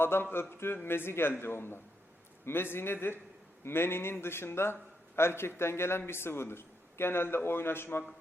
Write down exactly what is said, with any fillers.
Adam öptü, mezi geldi ondan. Mezi nedir? Meninin dışında erkekten gelen bir sıvıdır. Genelde oynaşmak,